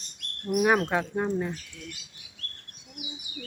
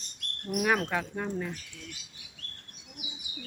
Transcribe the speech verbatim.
งามคักงามนะ